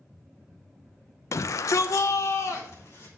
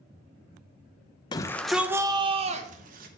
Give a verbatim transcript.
Come on!